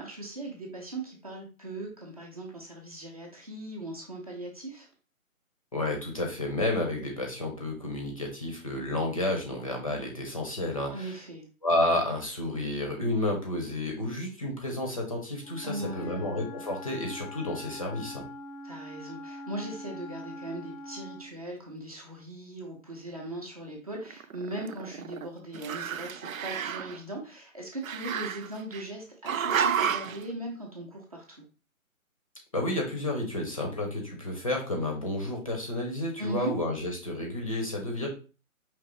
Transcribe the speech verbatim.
Marche aussi avec des patients qui parlent peu, comme par exemple en service gériatrie ou en soins palliatifs? Ouais, tout à fait. Même avec des patients peu communicatifs, le langage non verbal est essentiel, hein. En effet. Ah, un sourire, une main posée ou juste une présence attentive, tout ça, ça peut vraiment réconforter et surtout dans ces services, hein. T'as raison. Moi, j'essaie de garder quand même des petits rituels comme des sourires ou poser la main sur l'épaule, même quand je suis débordée, hein. Mais c'est vrai que c'est pas toujours évident. Est-ce que tu aurais des exemples de gestes assez simples à garder, même quand on court partout? Bah oui, il y a plusieurs rituels simples hein, que tu peux faire, comme un bonjour personnalisé, tu vois, Mhm. ou un geste régulier. Ça devient